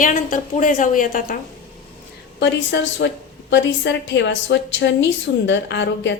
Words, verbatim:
यानंतर पुढे जाऊयात आता. परिसर स्वच्छ परिसर ठेवा स्वच्छ नि सुंदर, आरोग्याचा